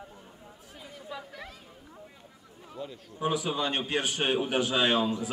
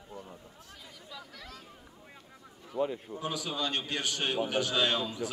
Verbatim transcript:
W losowaniu pierwszy uderzają